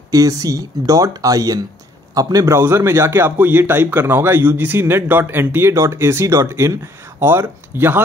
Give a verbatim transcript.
A C dot I N. अपने browser में जाके आपको ये टाइप करना होगा you ji C net dot N T A dot A C dot in और यहाँ